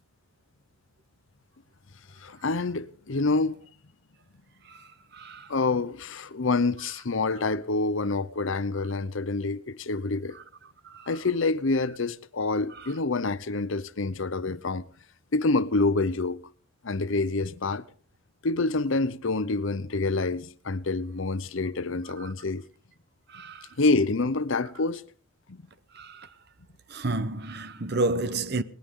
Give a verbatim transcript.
And you know, uh, one small typo, one awkward angle, and suddenly it's everywhere. I feel like we are just all, you know, one accidental screenshot away from become a global joke. And the craziest part, people sometimes don't even realize until months later when someone says, "Hey, remember that post?" Huh. Bro, it's in